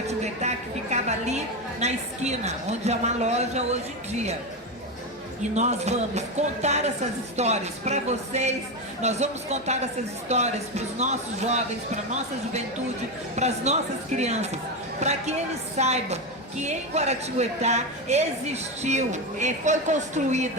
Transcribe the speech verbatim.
que ficava ali na esquina, onde é uma loja hoje em dia. E nós vamos contar essas histórias para vocês, nós vamos contar essas histórias para os nossos jovens, para a nossa juventude, para as nossas crianças, para que eles saibam que em Guaratinguetá existiu e foi construída